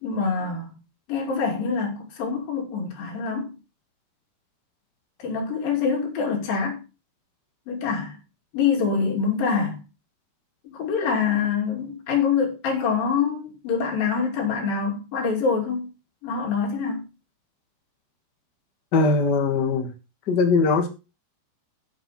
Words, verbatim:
Nhưng mà nghe có vẻ như là cuộc sống nó không được ổn thỏa cho lắm. Thì nó cứ em thấy nó cứ kêu là chán. Với cả đi rồi muốn về. Không biết là anh có người anh có đứa bạn nào hay thằng bạn nào qua đấy rồi không? Mà họ nói thế nào? Ờ, thực ra thì nó